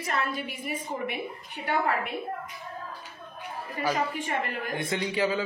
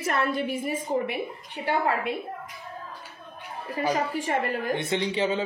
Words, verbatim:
চান যে বিজনেস করবেন সেটাও পারবেন, এখানে সবকিছু অ্যাভেলেবল। রিসেলিং কি অ্যাভেলেবল?